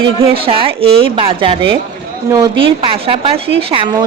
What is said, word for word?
ঘেঁষা এই বাজারে নদীর পাশাপাশি সামুদ্রিক